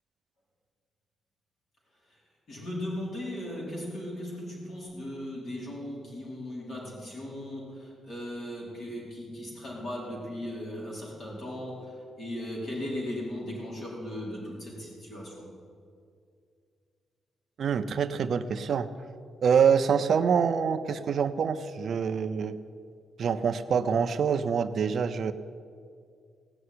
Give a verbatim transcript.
Je me demandais, euh, qu'est-ce que qu'est-ce que tu penses de des gens qui ont une addiction, euh, que- qui, qui se trimballent depuis euh, un certain temps, et euh, quel est l'élément déclencheur de, de toute cette situation? Hmm, très très bonne question. Euh, sincèrement, qu'est-ce que j'en pense? Je j'en pense pas grand-chose. Moi, déjà, je